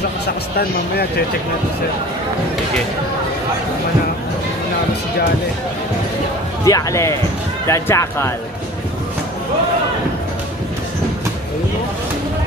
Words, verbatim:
Sa stand mamaya, check natin sir. Sige. Tama na, namin si Jale. Jale, the Jackal.